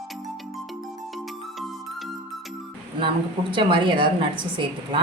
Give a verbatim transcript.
நமக்கு பிடிச்ச மாதிரி ஏதாவது நட்ஸு சேர்த்துக்கலாம்.